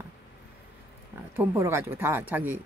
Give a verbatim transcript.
돈 벌어가지고 다 자기